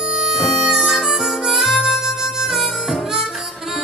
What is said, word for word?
(no speech)